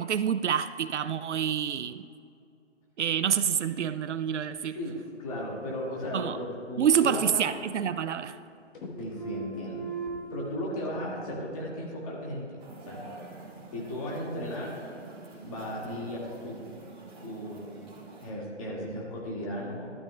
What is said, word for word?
que es muy plástica, muy... Eh, no sé si se entiende lo que quiero decir. Sí, claro, pero... O sea, como muy superficial, esa es la palabra. Sí, sí, entiendo. Pero tú lo que vas a hacer, tú tienes que enfocarte en ti. O sea, si tú vas a entrenar, vas a ir a tu, tu ejercicio cotidiano,